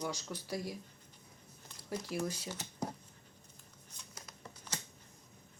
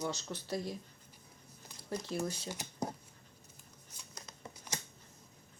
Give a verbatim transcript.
важко стає. Хотілося б.